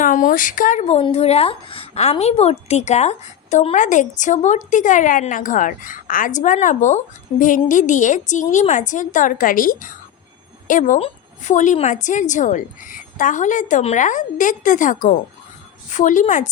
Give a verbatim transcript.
নমস্কার বন্ধুরা, আমি বর্তিকা। তোমরা দেখছো বর্তিকার রান্নাঘর। আজ বানাবো ভেন্ডি দিয়ে চিংড়ি মাছের তরকারি এবং ফলি মাছের ঝোল। তাহলে তোমরা দেখতে থাকো। ফলি মাছ